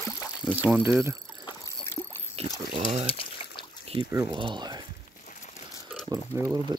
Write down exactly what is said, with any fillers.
This one did. Keep her walleye. Keep her walleye. Little, maybe a little bit